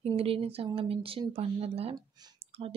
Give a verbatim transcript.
Ingredients அவங்க mention பண்ணலை. அது